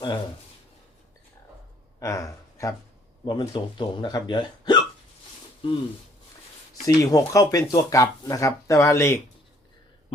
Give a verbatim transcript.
เอออ่าครับว่ามันตรงๆนะครับเดี๋ยวอืมสี่หกเข้าเป็นตัวกลับนะครับแต่ว่าเลข